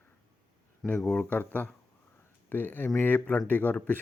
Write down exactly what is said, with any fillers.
ਨੇ ਗੋਲ ਕਰਤਾ ਤੇ ਐਵੇਂ ਇਹ ਪਲੰਟੀ ਕਵਰ ਪਿਛ